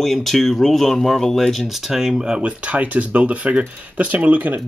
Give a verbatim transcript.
Volume two, Rules on Marvel Legends time uh, with Titus Build-A-Figure. This time we're looking at